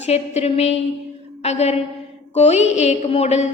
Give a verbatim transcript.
क्षेत्र में अगर कोई एक मॉडल